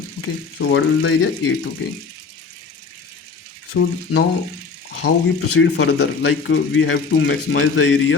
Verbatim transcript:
Okay, so what will be the area? eight. Okay, so now how we proceed further, like uh, we have to maximize the area